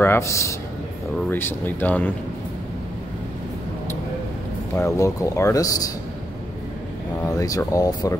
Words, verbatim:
Crafts that were recently done by a local artist. Uh, these are all photographs